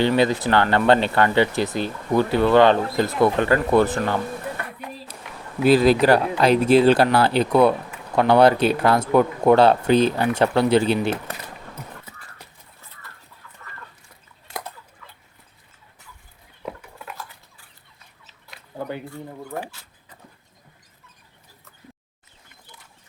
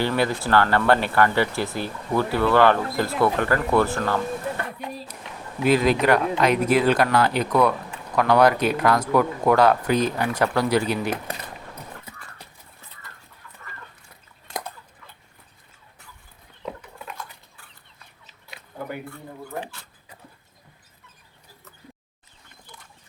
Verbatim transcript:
Screen మీద ఇచ్చిన నెంబర్ని కాంటాక్ట్ చేసి పూర్తి వివరాలు తెలుసుకోగలరని కోరుచున్నాం. వీరి దగ్గర ఐదు గేదెల కన్నా ఎక్కువ కొన్నవారికి ట్రాన్స్పోర్ట్ కూడా ఫ్రీ అని చెప్పడం జరిగింది.